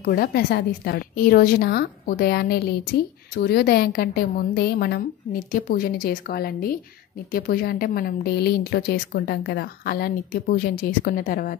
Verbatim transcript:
కూడా ప్రసాదిస్తాడు. ఈ రోజున ఉదయాన్నే లేచి సూర్యోదయం కంటే ముందే మనం నిత్య పూజని చేసుకోవాలండి. నిత్య పూజ అంటే మనం డైలీ ఇంట్లో చేసుకుంటాం కదా, అలా నిత్య పూజను చేసుకున్న తర్వాత